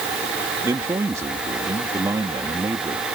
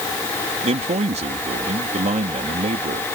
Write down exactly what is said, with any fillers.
The employees of the building, the linemen and labourers,